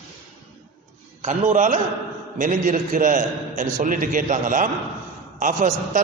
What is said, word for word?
கண்ணூரால் மெலிஞ்சிருக்கிற என்று சொல்லிட்டு கேட்டாங்களாம். அஃபஸ்த